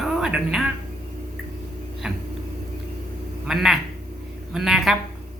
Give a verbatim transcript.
โอ้เดี๋ยวนี้นะมันนะมันนะครับ